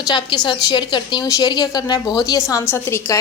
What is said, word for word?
कुछ आपके साथ शेयर करती हूँ। शेयर क्या करना है, बहुत ही आसान सा तरीका है।